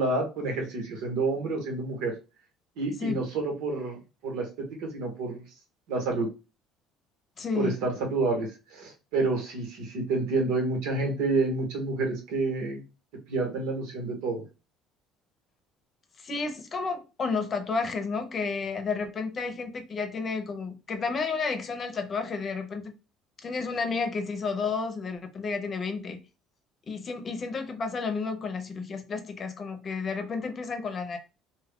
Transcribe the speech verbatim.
con ejercicio, siendo hombre o siendo mujer. Y, y no Sí, solo por, por la estética, sino por la salud, por sí, estar saludables. Pero sí, sí, sí, te entiendo. Hay mucha gente y hay muchas mujeres que, que pierden la noción de todo. sí, es como con los tatuajes, ¿no? Que de repente hay gente que ya tiene como que también hay una adicción al tatuaje, de repente tienes una amiga que se hizo dos, de repente ya tiene veinte. Y sien y siento que pasa lo mismo con las cirugías plásticas, como que de repente empiezan con la nariz